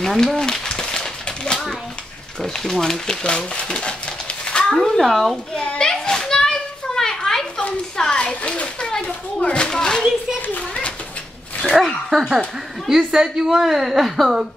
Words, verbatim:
Remember? Why? Because she wanted to go to... Oh, you know. Yeah. This is not even for my iPhone size. This is for like a four or five. You said you want it. You said you wanted it. Oh,